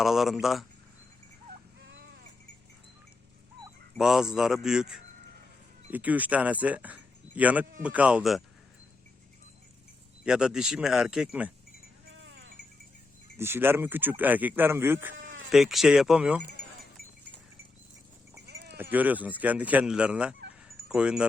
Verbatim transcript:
Aralarında bazıları büyük. iki üç tanesi yanık mı kaldı? Ya da dişi mi erkek mi? Dişiler mi küçük, erkekler mi büyük? Pek şey yapamıyorum. Görüyorsunuz kendi kendilerine koyunlar